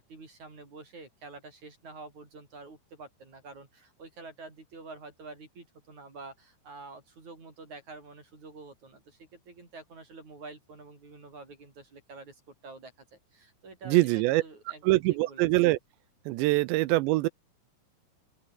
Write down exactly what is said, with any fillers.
টিভির সামনে বসে খেলাটা শেষ না হওয়া পর্যন্ত আর উঠতে পারতেন না। কারণ ওই খেলাটা দ্বিতীয় বার হয়তোবা রিপিট হতো না বা আ সুযোগ মতো দেখার মানে সুযোগও হতো না। তো সেক্ষেত্রে কিন্তু এখন আসলে মোবাইল ফোন এবং বিভিন্নভাবে কিন্তু আসলে খেলার স্কোরটাও দেখা যায়। তো এটা জি, জি, এটা জি। কিন্তু আসলে একদম কি ঠিক বলতে বলেছেন। গেলে যে এটা এটা বলতে